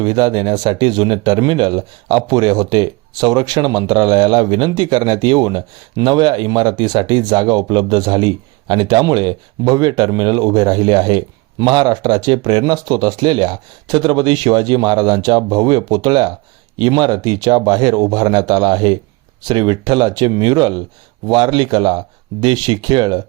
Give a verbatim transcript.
सुविधा देण्यासाठी जुने टर्मिनल अपुरे होते. संरक्षण मंत्रालयाला विनंती करण्यात येऊन नव्या इमारतीसाठी जागा उपलब्ध झाली आणि त्यामुळे भव्य टर्मिनल उभे राहिले आहे. महाराष्ट्राचे प्रेरणास्त्रोत असलेल्या छत्रपती शिवाजी महाराजांच्या भव्य पुतळ्या इमारतीच्या बाहेर उभारण्यात आला आहे. श्री विठ्ठलाचे म्युरल, वारली कला, देशी खेळ,